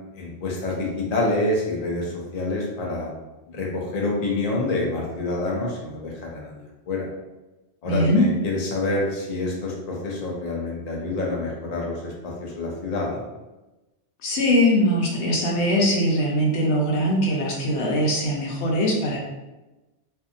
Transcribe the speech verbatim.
encuestas digitales y redes sociales para recoger opinión de más ciudadanos y no dejar a nadie fuera. Ahora Bien. dime, ¿quieres saber si estos procesos realmente ayudan a mejorar los espacios en la ciudad? Sí, me gustaría saber si realmente logran que las ciudades sean mejores para